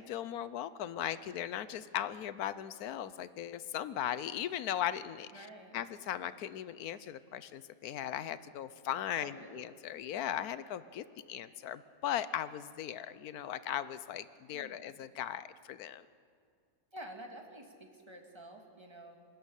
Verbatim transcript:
feel more welcome, like they're not just out here by themselves, like there's somebody, even though I didn't half the time I couldn't even answer the questions that they had. I had to go find the answer. Yeah, I had to go get the answer, but I was there, you know, like I was like there to as a guide for them. Yeah, and that definitely speaks for itself, you know.